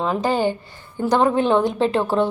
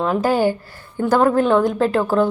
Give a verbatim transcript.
అంటే ఇంతవరకు వీళ్ళని వదిలిపెట్టి ఒకరోజు